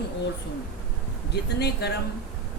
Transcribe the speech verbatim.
और सुन, जितने कर्म